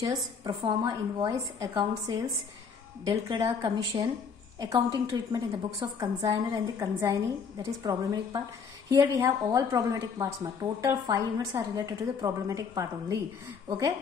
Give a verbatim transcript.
Proforma invoice, account sales, del creda commission, accounting treatment in the books of consignor and the consignee, that is problematic part. Here we have all problematic parts. Total five units are related to the problematic part only. Okay.